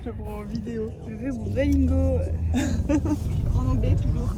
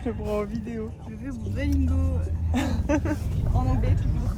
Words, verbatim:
Je prends en vidéo. Je fais mon Duolingo en anglais toujours.